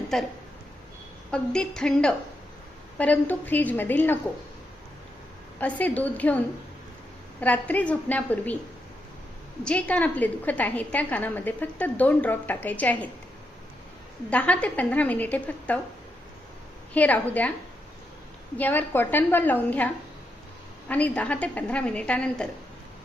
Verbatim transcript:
तर अगदी थंड परंतु फ्रीजमधील नको असे दूध घेऊन रात्री झोपण्यापूर्वी जे कान आपले दुखत आहे त्या कानामध्ये फक्त दोन ड्रॉप टाकायचे आहेत. दहा ते पंधरा मिनिटे फक्त हे राहू द्या. यावर कॉटन बॉल लावून घ्या आणि दहा ते पंधरा मिनिटानंतर